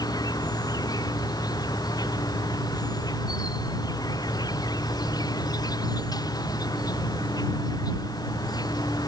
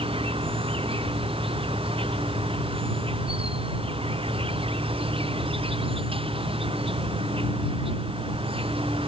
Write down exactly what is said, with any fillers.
(no speech)